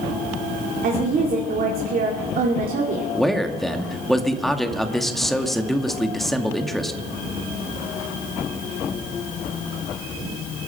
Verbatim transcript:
As we use it, the words appear onomatopoeic. Where, then, was the object of this so sedulously dissembled interest?